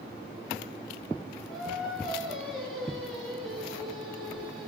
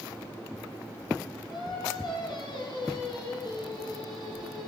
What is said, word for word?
(no speech)